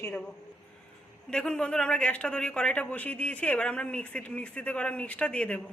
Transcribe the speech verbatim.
দিয়ে দেবো। দেখুন বন্ধুরা, আমরা গ্যাসটা ধরিয়ে কড়াইটা বসিয়ে দিয়েছি। এবার আমরা মিক্সি মিক্সিতে করা মিক্সটা দিয়ে দেবো।